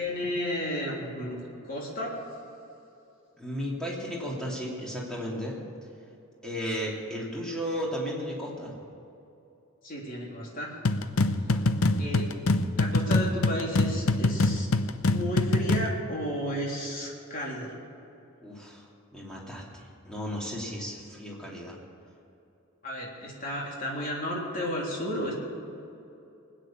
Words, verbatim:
Tiene mm, costa. Mi país tiene costa, sí, exactamente. Eh, ¿el tuyo también tiene costa? Sí, tiene costa. Eh, ¿La costa de tu país es, es muy fría o es cálida? Uf, me mataste. No, no sé si es frío o cálida. A ver, ¿está, está muy al norte o al sur o